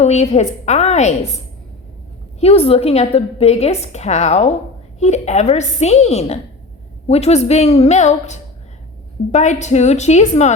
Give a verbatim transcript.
believe his eyes. He was looking at the biggest cow he'd ever seen, which was being milked by two cheese monsters.